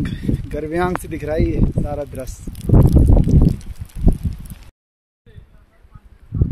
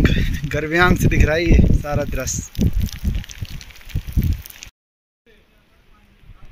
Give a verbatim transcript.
गर्भ्यांग से दिख रहा है ये सारा दृश्य।